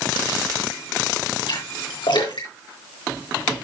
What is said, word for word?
(no speech)